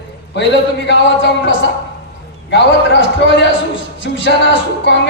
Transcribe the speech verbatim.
पहिलं तुम्ही गावात जाऊन बसा. गावात राष्ट्रवादी असू, शिवसेना असू, काँग्रेस